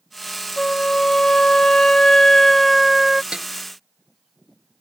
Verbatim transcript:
(no speech)